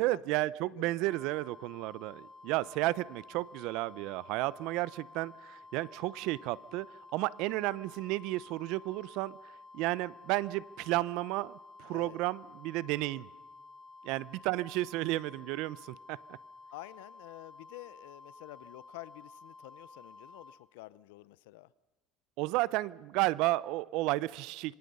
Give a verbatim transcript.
Evet, yani, çok benzeriz, evet, o konularda. Ya, seyahat etmek çok güzel abi ya. Hayatıma gerçekten, yani, çok şey kattı ama en önemlisi ne diye soracak olursan, yani, bence planlama, program, bir de deneyim. Yani, bir tane bir şey söyleyemedim, görüyor musun? Aynen, eee, bir de, eee, mesela bir lokal birisini tanıyorsan önceden o da çok yardımcı olur mesela. O zaten galiba o olayda fişi çek